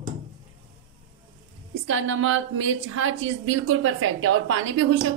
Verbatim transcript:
इसका नमक मिर्च हर चीज बिल्कुल परफेक्ट है और पानी भी खुशक